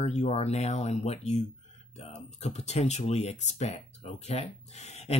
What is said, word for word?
you are now and what you um, could potentially expect, okay? And